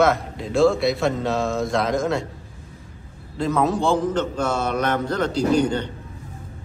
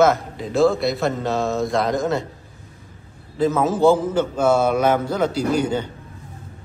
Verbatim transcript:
vải để đỡ cái phần uh, giá đỡ này. Đây móng của ông cũng được uh, làm rất là tỉ mỉ này.